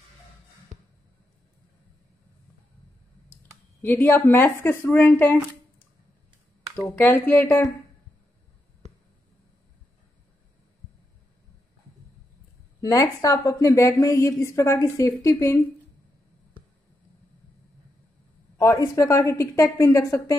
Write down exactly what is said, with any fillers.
यदि आप मैथ्स के स्टूडेंट हैं तो कैलकुलेटर, नेक्स्ट आप अपने बैग में ये इस प्रकार की सेफ्टी पिन और इस प्रकार के टिक टैक पिन रख सकते हैं।